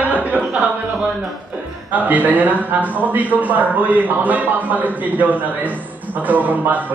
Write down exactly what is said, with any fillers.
Yung camera ko na. Kita niyo na? Ako dito bad boy. Ako nagpapalit kay Joe na rin. Patulong bad boy.